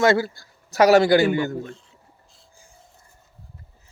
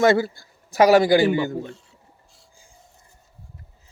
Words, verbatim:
ভাই ফির ছাগলামি গাড়ি নিয়ে যাবে।